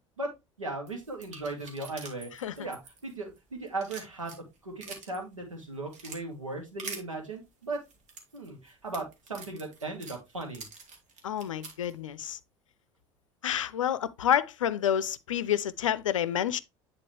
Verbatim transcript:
But yeah, we still enjoy the meal anyway. So yeah, did you did you ever have a cooking attempt that has looked way worse than you imagined? But hmm, how about something that ended up funny? Oh my goodness. Well, apart from those previous attempts that I mentioned,